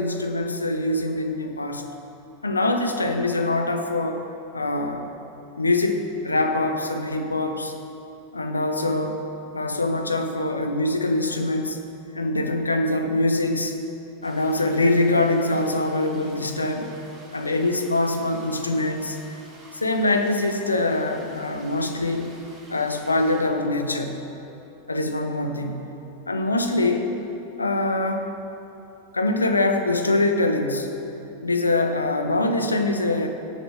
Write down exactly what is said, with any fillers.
instruments uh, used in the past. And now this time is a lot of uh, uh, music rap ups and hip hops and also uh, so much of uh, musical instruments and different kinds of musics and also re-recordings also available this time and any small small instruments. Same like this is uh, uh, mostly uh, inspired our nature. That is one more thing. And mostly uh, coming to the back to the storytellings. It is a uh, now this time is a